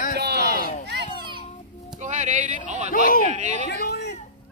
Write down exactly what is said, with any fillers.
Stop. Go ahead, Aiden. Oh, I like that, Aiden.